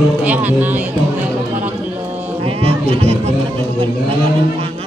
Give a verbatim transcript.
Ya anak yang orang belum, anak yang buat